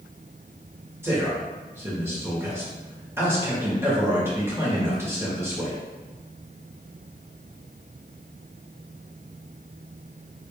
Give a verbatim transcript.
"There," said Missus Olgast. "Ask Captain Everard to be kind enough to step this way."